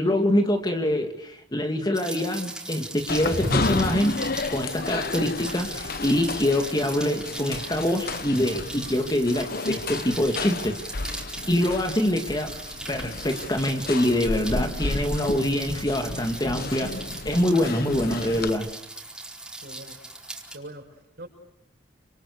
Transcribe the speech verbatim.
Lo único que le, le dice la I A, este, quiero este personaje con estas características y quiero que hable con esta voz y, de, y quiero que diga este tipo de chistes. Y lo hace y le queda perfectamente y de verdad tiene una audiencia bastante amplia. Es muy bueno, muy bueno, de verdad. Qué bueno, qué bueno.